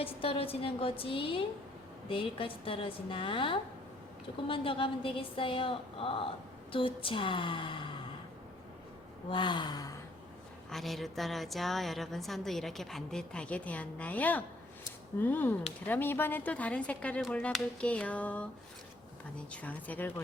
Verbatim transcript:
까지 떨어지는 거지? 내일까지 떨어지나? 조금만 더 가면 되겠어요. 어, 도착. 와, 아래로 떨어져. 여러분 손도 이렇게 반듯하게 되었나요? 음, 그럼 이번에 또 다른 색깔을 골라볼게요. 이번엔 주황색을 골